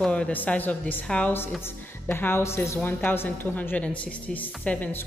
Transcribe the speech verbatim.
For the size of this house, it's the house is one thousand two hundred sixty-seven